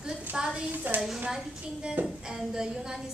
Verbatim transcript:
Good Buddy, the United Kingdom, and the United